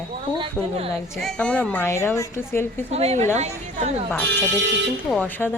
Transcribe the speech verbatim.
খুব সুন্দর লাগছে। আমরা মায়েরাও একটু সেলফি তুলে নিলাম, তবে বাচ্চাদেরকে কিন্তু অসাধারণ